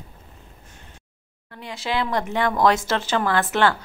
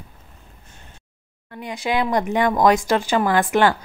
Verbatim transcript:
आणि अशा या मधल्या ऑयस्टरच्या मासला